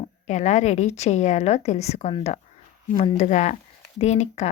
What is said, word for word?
ఎలా రెడీ చేయాలో తెలుసుకుందాం. ముందుగా దీనికి